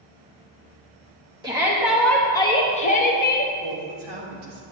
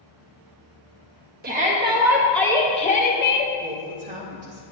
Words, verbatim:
ten dollars? Are you kidding me? Well, if it's happened, just